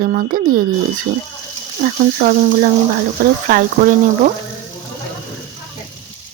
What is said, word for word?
এর মধ্যে দিয়ে দিয়েছি। এখন সয়াবিনগুলো আমি ভালো করে ফ্রাই করে নেব।